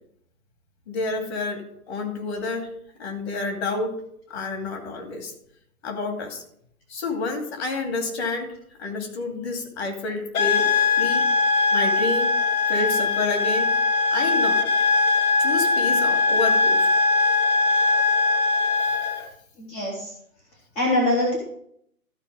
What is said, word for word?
They are affair on to other, and their doubt are not always about us. So once I understand understood this, I felt fa- free. My dream felt suffer again. I now choose peace over proof. Yes. And another